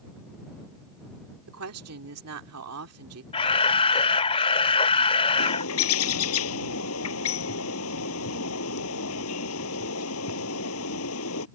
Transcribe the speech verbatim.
The question is not how often Jesus